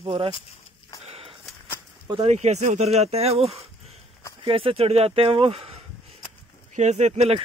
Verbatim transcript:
हो रहा है, पता नहीं कैसे उतर जाते हैं वो, कैसे चढ़ जाते हैं वो, कैसे इतने लग